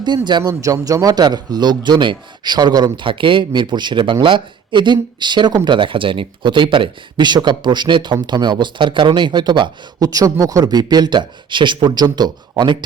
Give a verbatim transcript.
দিন যেমন জমজমাট আর লোকজনে সরগরম থাকে মিরপুর শেরেবাংলা, এদিন সেরকমটা দেখা যায়নি। হতেই পারে বিশ্বকাপ প্রশ্নে থমথমে অবস্থার কারণেই হয়তোবা উৎসবমুখর বিপিএলটা শেষ পর্যন্ত অনেকটা